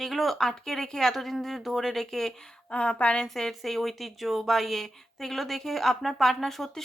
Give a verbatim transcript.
এগুলো আটকে রেখে এতদিন ধরে রেখে প্যারেন্টসের সেই ঐতিহ্য বা ইয়ে সেগুলো দেখে আপনার পার্টনার সত্যি